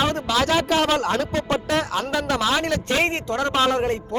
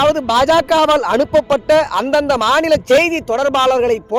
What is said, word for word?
அதாவது பாஜகவால் அனுப்பப்பட்ட அந்தந்த மாநில செய்தி தொடர்பாளர்களை